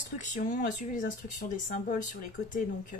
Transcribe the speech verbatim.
instructions, suivez les instructions des symboles sur les côtés, donc